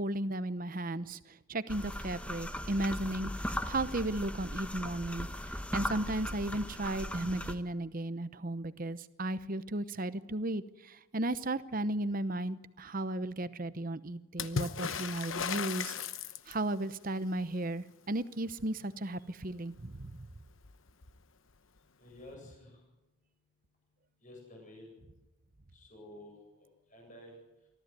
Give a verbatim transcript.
holding them in my hands, checking the fabric, imagining how they will look on each morning. And sometimes I even try them again and again at home because I feel too excited to wait. And I start planning in my mind how I will get ready on each day, what perfume I will use, how I will style my hair, and it gives me such a happy feeling. Yes, yes, David. So, and I